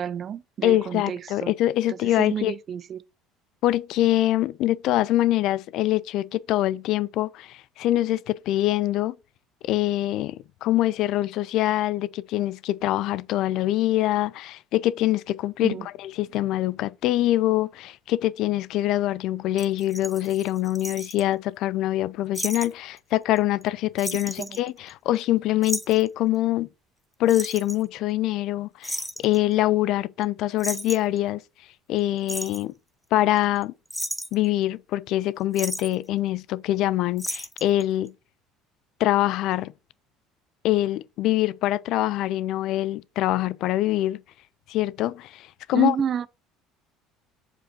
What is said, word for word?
¿no? Del Exacto, contexto. eso, eso te Entonces iba a es muy decir. difícil. Porque de todas maneras el hecho de que todo el tiempo se nos esté pidiendo eh, como ese rol social de que tienes que trabajar toda la vida, de que tienes que cumplir Mm, con el sistema educativo, que te tienes que graduar de un colegio y luego seguir a una universidad, sacar una vida profesional, sacar una tarjeta de yo no sé claro. qué, o simplemente como producir mucho dinero, eh, laburar tantas horas diarias. eh, para vivir, porque se convierte en esto que llaman el trabajar, el vivir para trabajar y no el trabajar para vivir, ¿cierto? Es como Ujú,